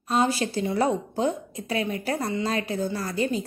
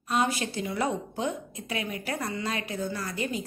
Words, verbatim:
ആവശ്യത്തിനുള്ള ഉപ്പ് ഇത്രയും ഇട്ട് നന്നായിട്ട് ഇതൊന്ന് ആദ്യം